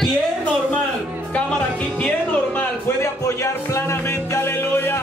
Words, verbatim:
Pie normal, cámara aquí, pie normal, puede apoyar planamente, aleluya.